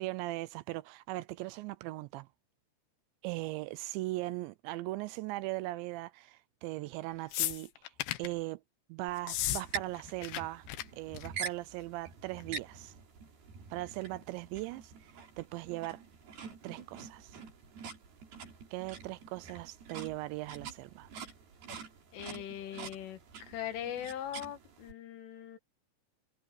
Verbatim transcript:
Sí, una de esas, pero a ver, te quiero hacer una pregunta. Eh, si en algún escenario de la vida te dijeran a ti, eh, vas, vas para la selva, eh, vas para la selva tres días. Para la selva tres días te puedes llevar tres cosas. ¿Qué tres cosas te llevarías a la selva? Eh, creo... mm,